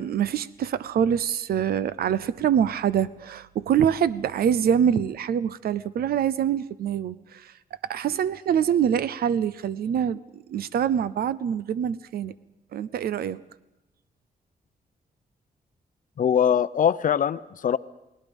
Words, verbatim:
مفيش اتفاق خالص آه، على فكرة موحدة. وكل واحد عايز يعمل حاجة مختلفة، كل واحد عايز يعمل اللي في دماغه. حاسة إن إحنا لازم نلاقي حل يخلينا نشتغل مع بعض من غير ما نتخانق. أنت إيه رأيك؟ هو اه فعلا بصراحه